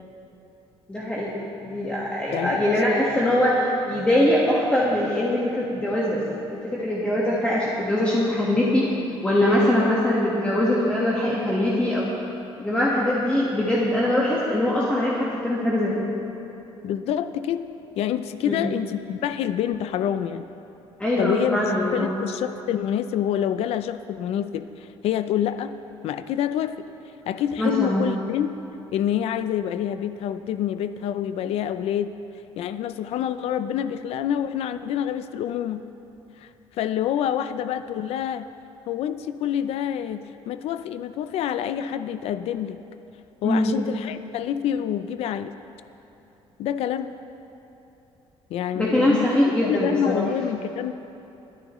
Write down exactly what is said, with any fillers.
ده حقيقي. بي يعني أنا باحس إن هو يضايق أكتر من إن فكرة الجواز بس، فكرة إن الجوازة الحقي عشان تتجوزي عشان تخلفي، والّا مثلًا مثلًا اتجوزت ويالّا الحقي خلفي، أو يا جماعة الحاجات دي بجد أنا باحس إن هو أصلًا عيب حد يتكلم في حاجة زي كده. بالظبط كده. يعني انت كده إمم. انت بتذبحي البنت، حرام يعني. طب أيوه هي مش فعلًا شايفه لسه آه. الشخص المناسب، هو لو جالها شخص مناسب هي هتقول لا؟ ما اكيد هتوافق. اكيد حلم كل مثلًا. بنت ان هي عايزه يبقى ليها بيتها وتبني بيتها ويبقى ليها اولاد. يعني احنا سبحان الله ربنا بيخلقنا واحنا عندنا غريزه الامومه. فاللي هو واحده بقى تقول لها هو انت كل ده، ما توافقي ما توافقي على اي حد يتقدم لك، هو عشان إمم. تلحقي تخلفي وتجيبي عيل. ده كلام ده كلام يعني. سخيف جدًا فكل ده بصراحة. الموضوع من كلام